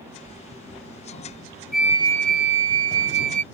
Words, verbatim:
(no speech)